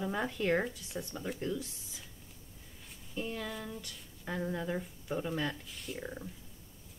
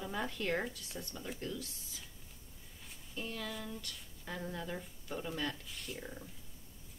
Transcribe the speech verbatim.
I'm out here, just says Mother Goose, and another photo mat here.